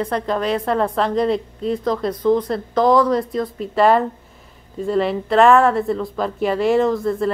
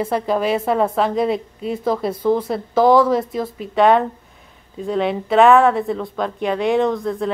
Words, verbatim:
esa cabeza, la sangre de Cristo Jesús en todo este hospital, desde la entrada, desde los parqueaderos, desde la